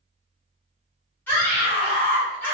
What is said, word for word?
(no speech)